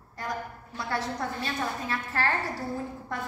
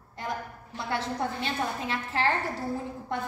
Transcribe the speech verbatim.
ela, uma casa de um pavimento, ela tem a carga do único pavimento,